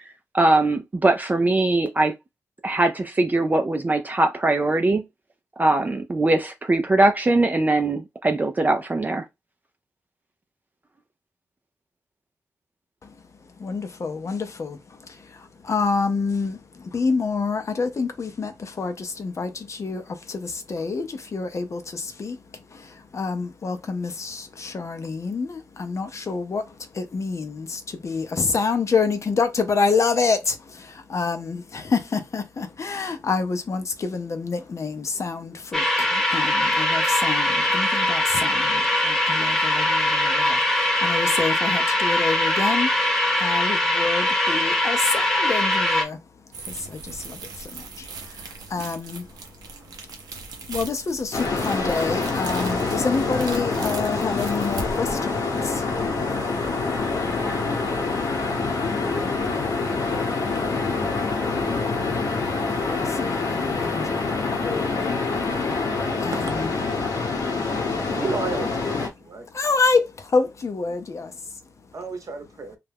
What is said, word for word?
Um, but for me, I had to figure what was my top priority um, with pre-production, and then I built it out from there. Wonderful, wonderful. Um, Be More, I don't think we've met before. I just invited you up to the stage if you're able to speak. Um, welcome, Miss Charlene. I'm not sure what it means to be a sound journey conductor, but I love it. Um, I was once given the nickname Sound Freak. Um, I love sound. Anything about sound. I love it, I love it, I love it, I love it. And I would say if I had to do it over again, I would be a sound engineer, because I just love it so much. Um, well, this was a super fun day. Um, does anybody uh, have any more questions? Um, oh, I hoped you would, yes. Oh, we tried to pray.